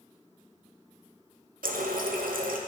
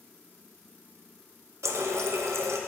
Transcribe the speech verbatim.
(no speech)